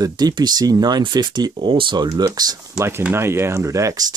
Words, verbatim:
The D P C nine fifty also looks like a ninety-eight hundred X